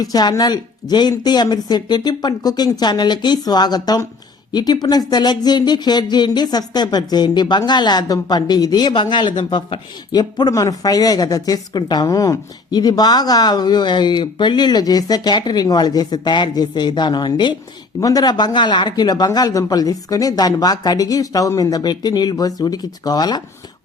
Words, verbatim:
Channel Jayanthi Aamir Shetty tip and cooking ఛానల్కి స్వాగతం. ఈ టిప్ నచ్చితే లైక్ చేయండి, షేర్ చేయండి, సబ్స్క్రైబ్ చేయండి. బంగాళాదుంప అండి, ఇది బంగాళాదుంప ఎప్పుడు మనం ఫ్రైడే కదా చేసుకుంటాము. ఇది బాగా పెళ్లిళ్ళు చేసే క్యాటరింగ్ వాళ్ళు చేసే తయారు చేసే విధానం అండి. ముందర బంగాళ అరకిలో బంగాళదుంపలు తీసుకొని దాన్ని బాగా కడిగి స్టవ్ మీద పెట్టి నీళ్లు పోసి ఉడికించుకోవాలా.